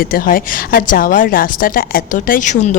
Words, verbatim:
যেতে হয়। আর যাওয়ার রাস্তাটা এতটাই সুন্দর,